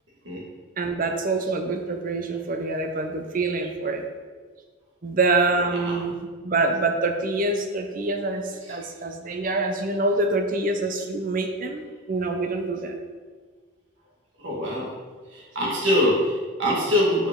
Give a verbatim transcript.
And that's also a good preparation for the arepa, a good feeling for it. The um, but but tortillas tortillas as, as as they are, as you know, the tortillas as you make them. No, we don't do that.